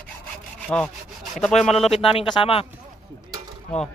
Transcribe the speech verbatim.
Oh, ito po yung malulupit naming kasama. Oh.